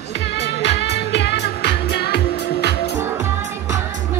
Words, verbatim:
(no speech)